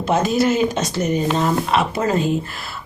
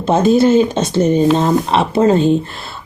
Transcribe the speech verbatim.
उपाधिरहित असलेले नाम आपणही